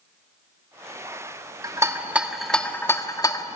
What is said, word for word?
(no speech)